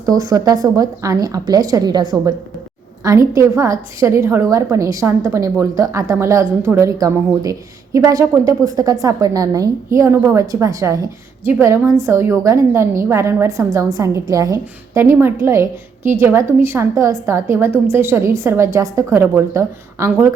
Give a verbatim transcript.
तो स्वतःसोबत आणि आपल्या शरीरासोबत. आणि तेव्हाच शरीर हळूवारपणे शांतपणे बोलतं, आता मला अजून थोडं रिकामं होऊ दे. ही भाषा कोणत्या पुस्तकात सापडणार नाही. ही अनुभवाची भाषा आहे, जी परमहंस योगानंदांनी वारंवार समजावून सांगितले आहे. त्यांनी म्हटलं आहे की जेव्हा तुम्ही शांत असता तेव्हा तुमचं शरीर सर्वात जास्त खरं बोलतं. आंघोळ